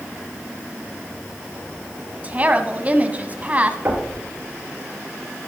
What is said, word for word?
Terrible images path.